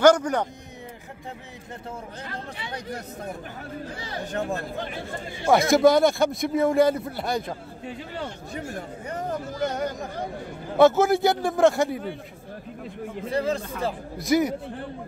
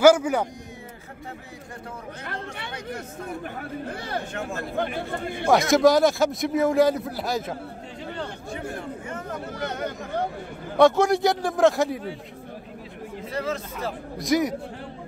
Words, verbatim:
غربله خدتها ب ثلاثة وأربعين ونص بغيت فيها ستة وأربعين. واحسبها لها خمسمية ولا ألف الحاجه. جبنا اقول لي جا النمره خليني نمشي. صفر ستة زيد.